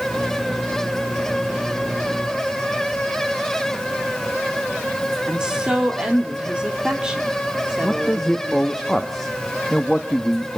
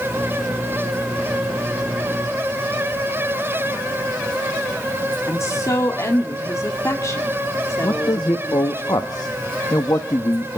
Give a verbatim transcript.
And so ended his affection. What does it owe us, and what do we owe?